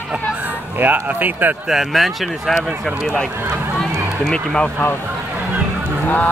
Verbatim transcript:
Yeah, I think that uh, Mansion in Heaven is gonna be like the Mickey Mouse house. Mm-hmm. uh,